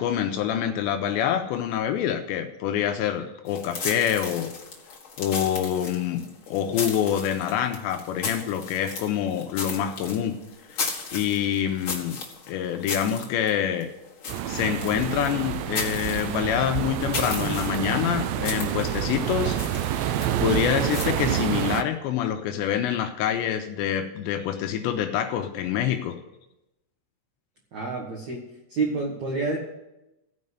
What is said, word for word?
comen solamente las baleadas con una bebida, que podría ser o café o, o, o jugo de naranja, por ejemplo, que es como lo más común. Y eh, digamos que se encuentran eh, baleadas muy temprano en la mañana en puestecitos, podría decirte que similares como a los que se ven en las calles de, de puestecitos de tacos en México. Ah, pues sí, sí, po- podría,